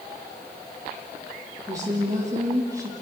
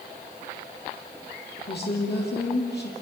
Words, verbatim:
Is there nothing?